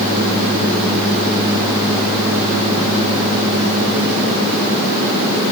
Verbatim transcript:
(no speech)